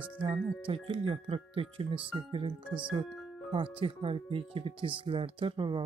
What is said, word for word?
Dizilen Atagül, Yaprak Dökülmesi, Seferin Kızı, Fatih Harbi gibi dizilerde rol aldı.